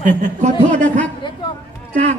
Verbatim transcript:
ขอโทษนะครับจ้าง